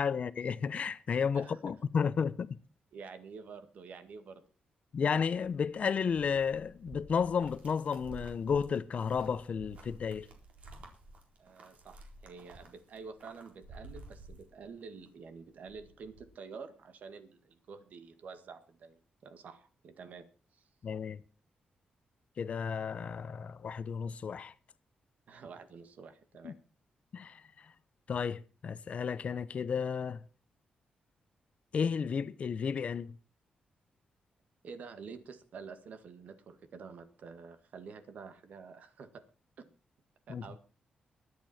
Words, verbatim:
يعني هي مقاومة. يعني ايه برضه؟ يعني ايه برضه؟ يعني بتقلل، بتنظم بتنظم جهد الكهرباء في ال- في الدايرة. آه صح، هي بت... ايوه فعلا بتقلل، بس بتقلل يعني بتقلل قيمة التيار عشان ال- الجهد يتوزع في الدايرة. آه صح، يا تمام. تمام. كده واحد ونص واحد. واحد ونص واحد، تمام. طيب أسألك أنا كده، إيه الفي الفي بي إن؟ ايه ده؟ ليه بتسأل أسئلة في النتورك كده؟ ما تخليها كده حاجة.